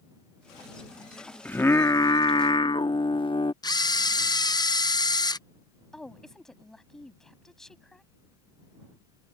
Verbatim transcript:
Oh, isn't it lucky you kept it, she cried.